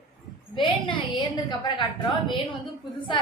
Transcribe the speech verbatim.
Van ஏறினதுக்கு அப்புறம் காட்டுறோம். Van வந்து புதுசா